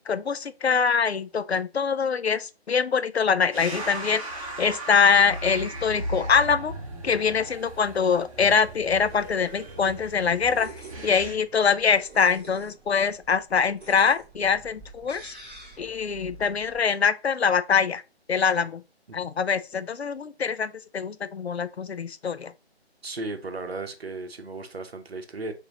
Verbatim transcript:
con música y tocan todo y es bien bonito la nightlife. Y también está el histórico Álamo, que viene siendo cuando era, era parte de México antes de la guerra, y ahí todavía está. Entonces puedes hasta entrar y hacen tours y también reenactan la batalla del Álamo a, a veces. Entonces es muy interesante si te gusta como las cosas de historia. Sí, pues la verdad es que sí me gusta bastante la historia